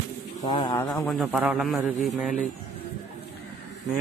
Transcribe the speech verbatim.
அதான் கொஞ்சம் பரவாயில்லாமல் இருக்குது மேலே.